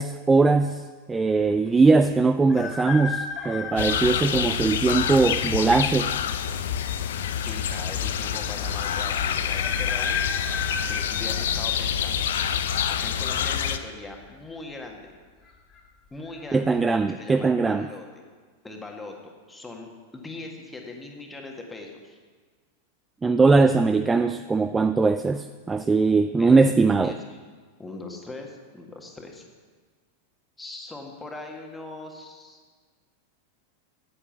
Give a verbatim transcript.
horas eh, y días que no conversamos, eh, pareciese como que el tiempo volase. ¿Qué tan grande? ¿Qué tan grande? El baloto son diecisiete mil millones de pesos. En dólares americanos, ¿cómo cuánto es eso? Así, un estimado. Un, dos, tres, un, dos, tres. Son por ahí unos